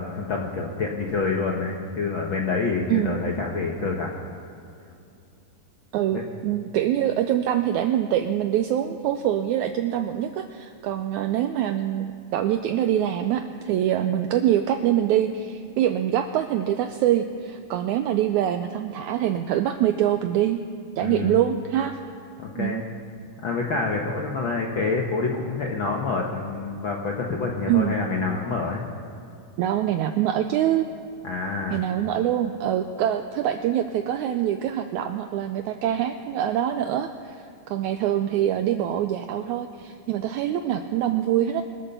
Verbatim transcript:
trung tâm kiểu tiện đi chơi luôn đấy, chứ ở bên đấy thì ừ. tớ thấy chả gì chơi cả. Ừ, kiểu như ở trung tâm thì để mình tiện mình đi xuống phố phường với lại trung tâm quận nhất á. Còn uh, nếu mà cậu di chuyển ra đi làm á thì uh, mình có nhiều cách để mình đi. Ví dụ mình gấp á thì mình đi taxi. Còn nếu mà đi về mà thong thả thì mình thử bắt metro mình đi, trải nghiệm ừ. luôn ha. Ok. À, với cả cái phố này, cái phố đi bộ Nguyễn Huệ nó mở vào cái tuần thứ bảy nhiều ừ. thôi hay là ngày nào cũng mở ấy? Đâu, ngày nào cũng mở chứ. À. Ngày nào cũng mở luôn. Ừ, thứ bảy chủ nhật thì có thêm nhiều cái hoạt động hoặc là người ta ca hát ở đó nữa. Còn ngày thường thì đi bộ dạo thôi. Nhưng mà tôi thấy lúc nào cũng đông vui hết á.